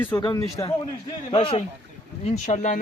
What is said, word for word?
سوگم نیشته باشم این شلن